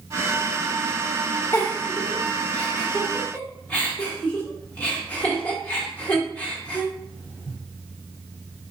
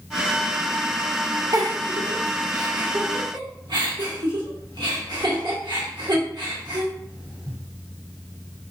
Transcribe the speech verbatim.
(no speech)